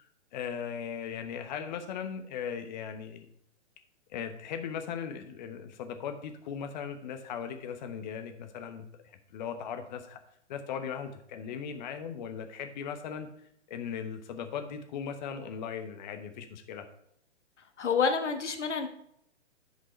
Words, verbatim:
آآ يعني هل مثلًا آآ يعني آآ تحبّي مثلًا ال ال الصداقات دي تكون مثلًا ناس حواليكِ مثلًا جيرانِك مثلًا اللي هو تعرّفي ناس ح ناس تقعدي معاهم تتكلّمي معاهم والّا تحبّي مثلًا إن الصداقات دي تكون مثلًا online عادي ما فيش مشكلة؟ هو أنا ما عنديش مانع